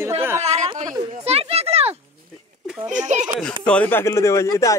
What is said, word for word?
सौ रुपया किलो सौ रुपया किलो देवा